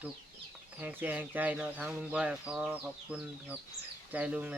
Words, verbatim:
ทุกแห่งเสียแห่งใจเนาะทางลุงบอยขอขอบคุณครับใจลุง